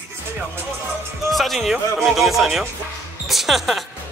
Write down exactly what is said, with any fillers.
사진이요? 그럼 인도네시아 아니에요?